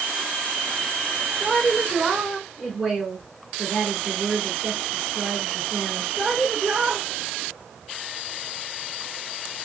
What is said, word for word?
Da-dee-da-da, it wailed, for that is the word that best describes the sound. Da-dee-da-da.